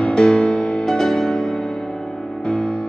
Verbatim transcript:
(no speech)